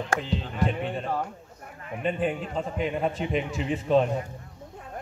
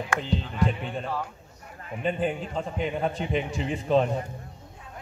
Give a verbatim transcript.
ปีหรือเจ็ดปีแล้วผมเล่นเพลงที่เขาสักเพลงนะครับชื่อเพลงชีวิตก่อนครับ